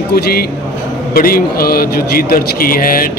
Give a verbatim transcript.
टिंकू जी बड़ी जो जीत दर्ज की है,